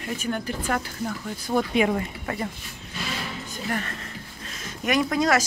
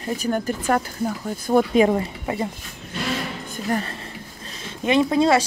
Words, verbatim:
Эти на тридцатых находятся. Вот первый. Пойдем сюда. Я не поняла.